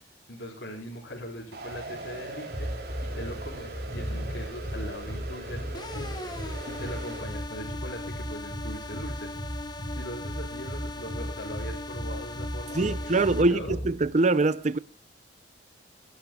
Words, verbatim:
Entonces con el mismo calor del chocolate se derrite y te lo comes y es un queso al lado de un dulce y te lo acompañas con el chocolate que pues es dulce dulce. Si lo haces así, lo, lo, o sea, lo habías probado de esa forma. Sí, claro, oye, qué espectacular, verás, te